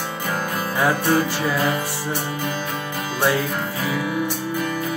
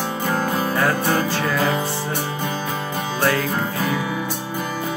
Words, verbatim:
at the Jackson Lake View.